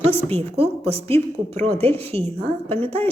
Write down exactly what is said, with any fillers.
Про співку, по співку про дельфіна. Пам'ятаєш,